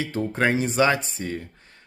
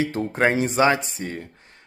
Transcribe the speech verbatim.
українізації